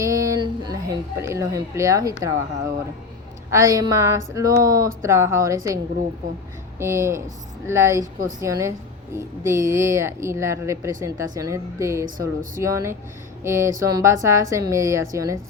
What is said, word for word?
en los empleados y trabajadores. Además, los trabajadores en grupo, eh, las discusiones de ideas y las representaciones de soluciones eh, son basadas en mediaciones